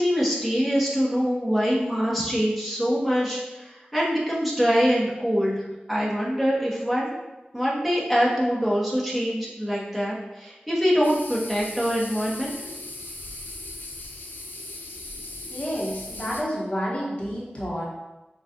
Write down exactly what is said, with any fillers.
mysterious to know why Mars changed so much and becomes dry and cold. I wonder if one one day Earth would also change like that if we don't protect our environment. Yes, that is very deep thought.